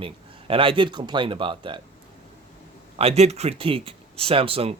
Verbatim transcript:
And I did complain about that. I did critique Samsung